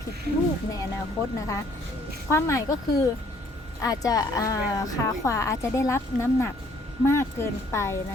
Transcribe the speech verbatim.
ผิดรูปในอนาคตนะคะความหมายก็คืออาจจะขาขวาอาจจะได้รับน้ำหนักมากเกินไปนะ